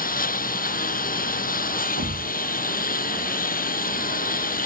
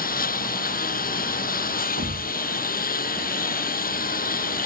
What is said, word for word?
(no speech)